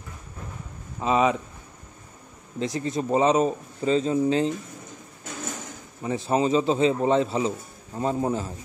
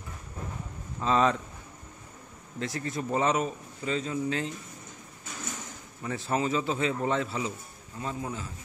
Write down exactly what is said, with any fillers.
আর বেশি কিছু বলারও প্রয়োজন নেই, মানে সংযত হয়ে বলাই ভালো আমার মনে হয়।